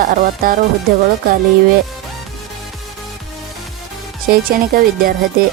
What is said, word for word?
ಅರವತ್ತಾರು ಹುದ್ದೆಗಳು ಖಾಲಿ ಇವೆ. ಶೈಕ್ಷಣಿಕ ವಿದ್ಯಾರ್ಹತೆ